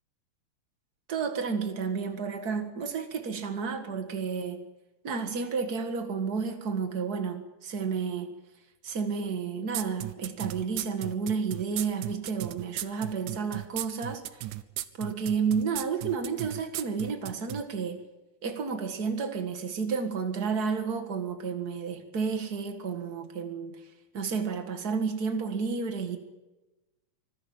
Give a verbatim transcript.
Todo tranqui también por acá. Vos sabés que te llamaba porque, nada, siempre que hablo con vos es como que, bueno, se me, se me, nada, estabilizan algunas ideas, ¿viste? O me ayudas a pensar las cosas. Porque, nada, últimamente vos sabés que me viene pasando que es como que siento que necesito encontrar algo como que me despeje, como que, no sé, para pasar mis tiempos libres